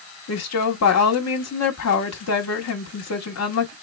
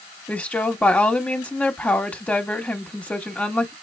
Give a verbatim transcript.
They strove by all the means in their power to divert him from such an unlucky